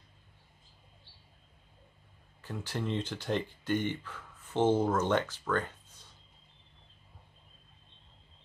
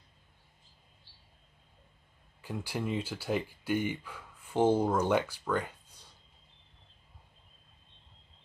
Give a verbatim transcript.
Continue to take deep, full, relaxed breaths.